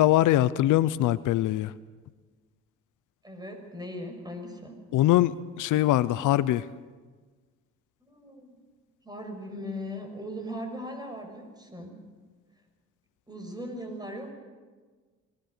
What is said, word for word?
var ya, hatırlıyor musun Alpelle'yi? Evet. Neyi? Hangisi? Onun şey vardı, Harbi. Harbi mi? Oğlum Harbi hala var biliyor musun? Uzun yıllar yok.